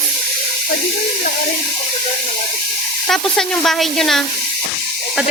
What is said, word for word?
Pwede ko yung lakarin. Tapos saan yung bahay nyo na?